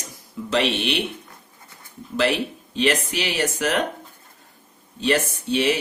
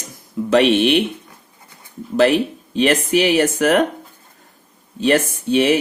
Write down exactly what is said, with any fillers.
by by S A S S A